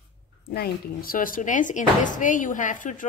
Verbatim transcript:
nineteen. So students, in this way you have to draw